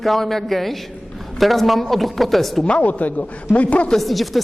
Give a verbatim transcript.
Grałem jak gęś, teraz mam odruch protestu. Mało tego, mój protest idzie w tę